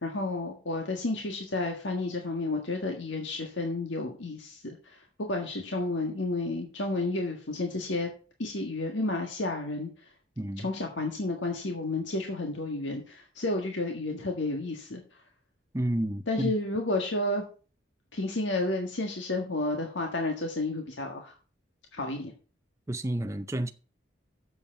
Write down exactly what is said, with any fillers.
然后我的兴趣是在翻译这方面，我觉得语言十分有意思，不管是中文，因为中文、粤语、福建这些一些语言，因为马来西亚人从小环境的关系，我们接触很多语言，所以我就觉得语言特别有意思。嗯，但是如果说平心而论，现实生活的话，当然做生意会比较好一点。不是你可能赚钱